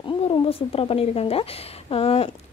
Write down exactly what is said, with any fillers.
ரொம்ப ரொம்ப சூப்பராக பண்ணியிருக்காங்க.